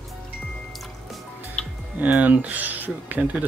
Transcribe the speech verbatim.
And shoot, can't do the